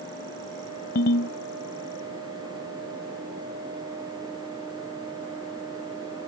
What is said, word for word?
(no speech)